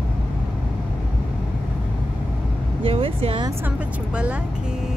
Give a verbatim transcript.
Ya wes ya, sampai jumpa lagi.